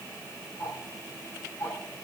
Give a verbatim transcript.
(no speech)